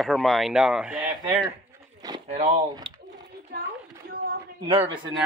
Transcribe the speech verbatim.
her mind, huh? Yeah, if they're at all nervous in there.